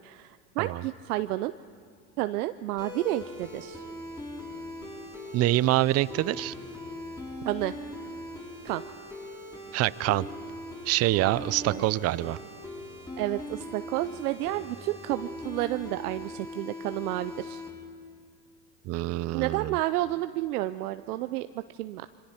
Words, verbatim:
Hangi Tamam. hayvanın kanı mavi renktedir? Neyi mavi renktedir? Kanı. Kan. Ha, kan. Şey ya, ıstakoz galiba. Evet, ıstakoz ve diğer bütün kabukluların da aynı şekilde kanı mavidir. Hmm. Neden mavi olduğunu bilmiyorum bu arada. Ona bir bakayım ben.